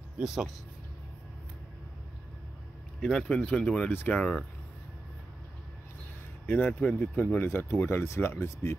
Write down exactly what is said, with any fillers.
This sucks. In a twenty twenty-one, this can't work. In a twenty twenty-one, it's a totally slackness people.